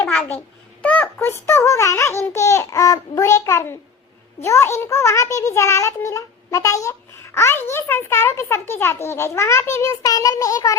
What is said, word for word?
भाग गई। तो कुछ तो होगा ना इनके बुरे कर्म जो इनको वहाँ पे भी जलालत मिला, बताइए। और ये संस्कारों पे सबकी जाती है गाइस। वहाँ पे भी उस पैनल में एक औरत